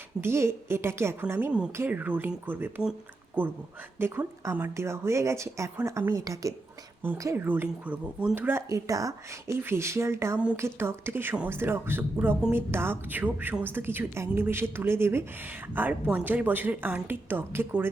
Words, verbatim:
দিয়ে এটাকে এখন আমি মুখে রোলিং করবে করব দেখুন আমার দেওয়া হয়ে গেছে। এখন আমি এটাকে মুখে রোলিং করব। বন্ধুরা, এটা এই ফেসিয়ালটা মুখের ত্বক থেকে সমস্ত রকমের দাগ ছোপ সমস্ত কিছু এক নিমেষে তুলে দেবে আর পঞ্চাশ বছরের আন্টির ত্বককে করে